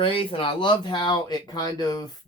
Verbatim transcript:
Wraith, and I loved how it kind of